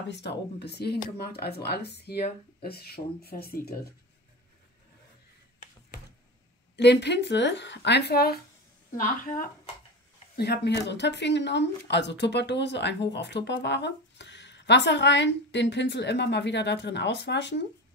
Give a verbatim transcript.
habe ich es da oben bis hierhin gemacht. Also alles hier ist schon versiegelt. Den Pinsel einfach nachher, ich habe mir hier so ein Töpfchen genommen, also Tupperdose, ein Hoch auf Tupperware. Wasser rein, den Pinsel immer mal wieder da drin auswaschen.